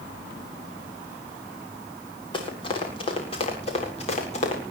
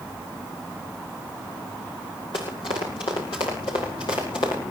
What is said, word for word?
(no speech)